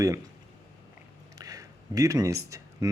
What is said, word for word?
Вірність